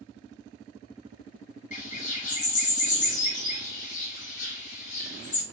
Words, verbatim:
(no speech)